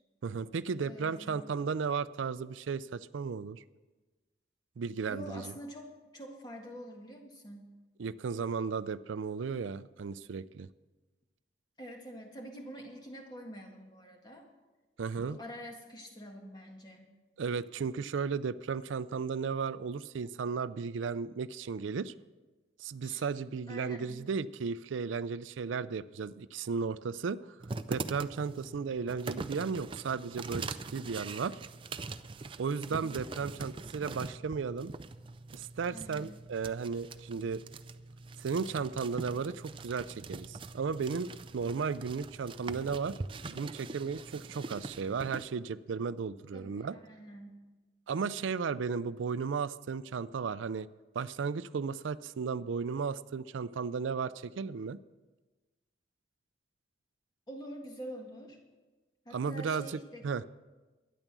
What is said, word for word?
Hı hı. Peki deprem çantamda ne var tarzı bir şey saçma mı olur? Yo, Bilgilendirici. aslında çok çok faydalı olur biliyor musun? Yakın zamanda deprem oluyor ya hani sürekli. Evet, evet. Tabii ki bunu ilkine koymayalım bu arada. Hı hı. Araya sıkıştıralım bence. Evet, çünkü şöyle deprem çantamda ne var olursa insanlar bilgilenmek için gelir. Biz sadece bilgilendirici Aynen. değil, keyifli, eğlenceli şeyler de yapacağız. İkisinin ortası. Deprem çantasında eğlenceli bir yan yok. Sadece böyle ciddi bir yan var. O yüzden deprem çantasıyla başlamayalım. Hı İstersen hı. e, hani şimdi senin çantanda ne varı çok güzel çekeriz. Ama benim normal günlük çantamda ne var? Bunu çekemeyiz çünkü çok az şey var. Her şeyi ceplerime dolduruyorum Tabii, ben. aynen. Ama şey var, benim bu boynuma astığım çanta var. Hani başlangıç olması açısından boynuma astığım çantamda ne var çekelim mi? Olur, güzel olur. Ama Hatta şey birazcık de heh,